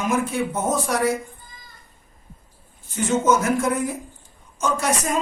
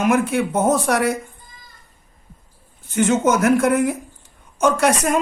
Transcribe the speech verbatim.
grammar के बहुत सारे चीज़ों को अध्ययन करेंगे और कैसे हम